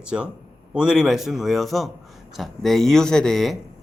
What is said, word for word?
오늘 이 말씀 외워서 자, 내 이웃에 대해